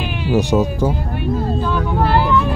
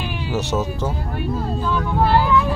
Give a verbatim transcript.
da sotto.